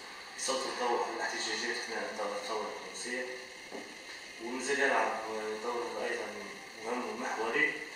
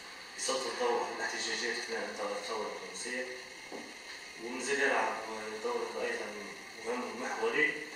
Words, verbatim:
يسلط الضوء على الاحتجاجات كمان عند الثورة التونسية، ومازال يلعب دور أيضا مهم ومحوري